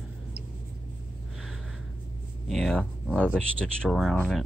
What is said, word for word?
Yeah, leather stitched around it.